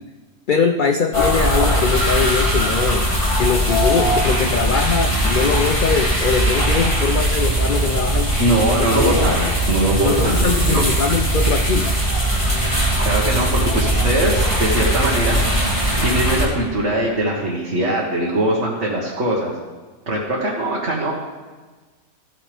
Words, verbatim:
Pero el paisa tiene algo que no sabe bien que no, que lo que uno, lo que trabaja, no lo goza de, o de que no tiene su forma de gozar lo que trabajan. No, no lo goza, no lo goza. Principalmente nosotros aquí. Claro que no, porque pues ustedes, de cierta manera, tienen esa cultura de, de la felicidad, del gozo ante las cosas. Por ejemplo, acá no, acá no.